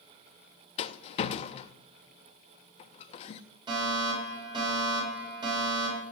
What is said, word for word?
(no speech)